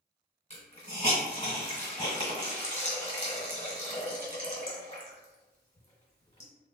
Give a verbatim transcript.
(no speech)